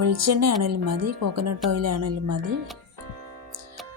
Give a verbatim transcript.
വെളിച്ചെണ്ണ ആണെങ്കിലും മതി, കോക്കനട്ട് ഓയിൽ ആണെങ്കിലും മതി.